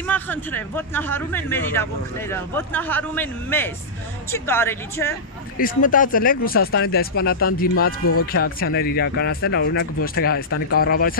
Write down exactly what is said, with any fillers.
Հիմա խնդրեմ, ոտնահարում են մեր իրավունքները, ոտնահարում են մեզ, չի կարելի, չէ։ Իսկ մտածել եք Ռուսաստանի դեսպանատան դիմաց բողոքի ակցիաներ իրականացնել, օրինակ ոչ թե Հայաստանի կառավարության